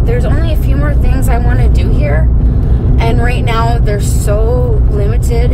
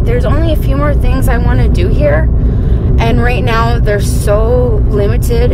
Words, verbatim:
There's only a few more things I want to do here, and right now they're so limited